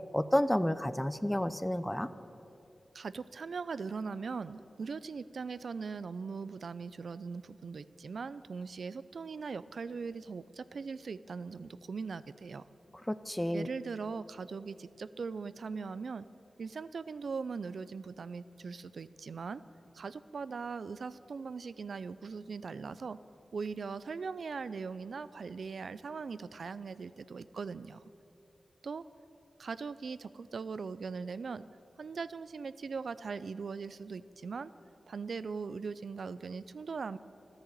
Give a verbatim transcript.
어떤 점을 가장 신경을 쓰는 거야? 가족 참여가 늘어나면 의료진 입장에서는 업무 부담이 줄어드는 부분도 있지만 동시에 소통이나 역할 조율이 더 복잡해질 수 있다는 점도 고민하게 돼요. 그렇지. 예를 들어 가족이 직접 돌봄에 참여하면 일상적인 도움은 의료진 부담이 줄 수도 있지만 가족마다 의사소통 방식이나 요구 수준이 달라서 오히려 설명해야 할 내용이나 관리해야 할 상황이 더 다양해질 때도 있거든요. 또 가족이 적극적으로 의견을 내면 환자 중심의 치료가 잘 이루어질 수도 있지만 반대로 의료진과 의견이 충돌하면